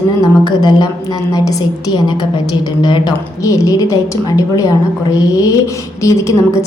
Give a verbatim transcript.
നമുക്ക് ഇതെല്ലാം നന്നായിട്ട് സെറ്റ് ചെയ്യാനൊക്കെ പറ്റിയിട്ടുണ്ട് കേട്ടോ. ഈ എൽ ഇ ഡി ലൈറ്റും അടിപൊളിയാണ്. കുറേ രീതിക്ക് നമുക്ക്